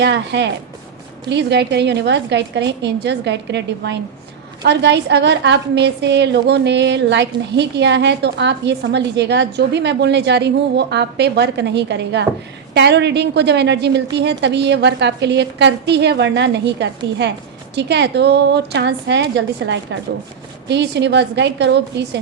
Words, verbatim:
क्या है, please guide करें यूनिवर्स, गाइड करें एंजल्स, गाइड करें डिवाइन। और गाइस अगर आप में से लोगों ने लाइक नहीं किया है तो आप ये समझ लीजिएगा जो भी मैं बोलने जा रही हूँ वो आप पे वर्क नहीं करेगा। टैरो रीडिंग को जब एनर्जी मिलती है तभी ये वर्क आपके लिए करती है, वरना नहीं करती है। ठीक है, तो चांस है, जल्दी से लाइक कर दो प्लीज़। यूनिवर्स गाइड करो प्लीज़।